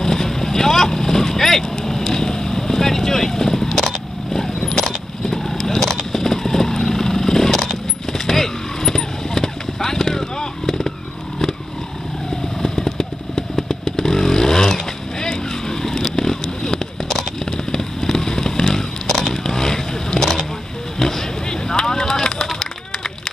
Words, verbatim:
Jo, okej. Ready, Julie. Hej. Kan du gå? Hej. Ja, det var